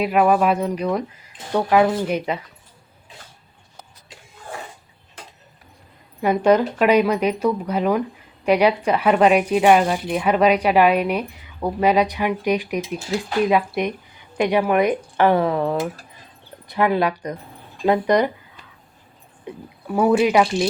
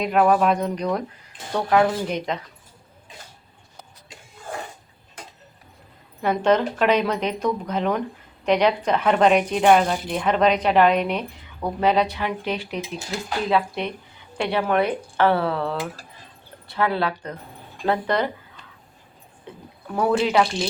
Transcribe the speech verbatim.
रवा भाजून घेऊन तो काढून घ्यायचा। नंतर कढईमध्ये तूप घालून त्याच्यात हरभऱ्याची डाळ घातली। हरभऱ्याच्या डाळीने उपम्याला छान टेस्ट येते, क्रिस्पी लागते, त्याच्यामुळे छान लागतं। नंतर मोहरी टाकली,